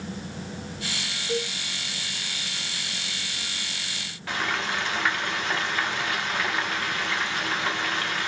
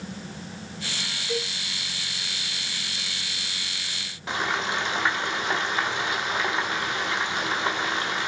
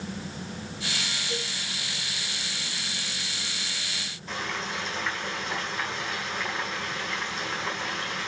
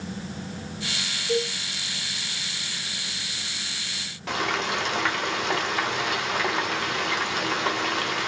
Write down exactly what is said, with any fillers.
(no speech)